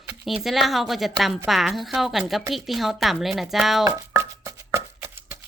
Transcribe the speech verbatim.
นี่เสร็จแล้วเราก็จะตำป่าให้เข้ากันกับพริกที่เราตำเลยนะเจ้า